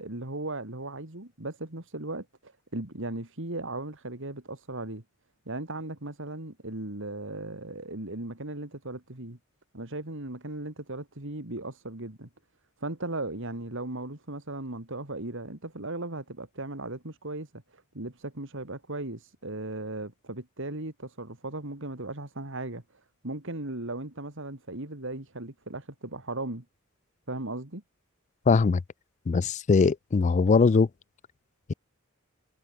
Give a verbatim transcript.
اللي هو اللي هو عايزه، بس في نفس الوقت ال- يعني في عوامل خارجية بتأثر عليه. يعني انت عندك مثلا ال- ال- المكان اللي انت اتولدت فيه. انا شايف ان المكان اللي انت اتولدت فيه بيأثر جدا. فانت لو يعني لو مولود في مثلا منطقة فقيرة، انت في الاغلب هتبقى بتعمل عادات مش كويسة، لبسك مش هيبقى كويس، آه، فبالتالي تصرفاتك ممكن ما تبقاش احسن حاجة. ممكن لو انت مثلا فقير ده يخليك في الاخر تبقى حرامي. فاهم قصدي؟ فاهمك، بس ما هو برضه